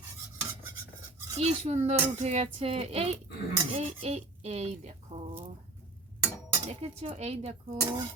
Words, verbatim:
কি সুন্দর উঠে গেছে। এই এই এই এই দেখো, দেখেছো? এই দেখো।